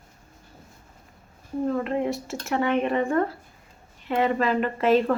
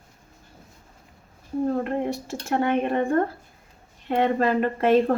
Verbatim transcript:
ನೋಡ್ರಿ ಎಷ್ಟು ಚೆನ್ನಾಗಿರೋದು ಹೇರ್ ಬ್ಯಾಂಡು ಕೈಗೂ